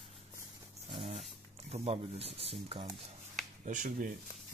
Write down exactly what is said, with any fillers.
uh, probably this SIM card. There should be